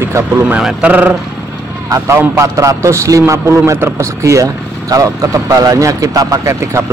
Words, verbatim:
tiga puluh meter atau empat ratus lima puluh meter persegi ya. Kalau ketebalannya kita pakai tiga belas